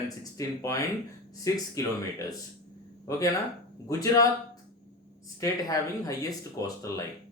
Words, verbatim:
Sixteen point six kilometres. ఓకేనా. Gujarat state having highest coastal line.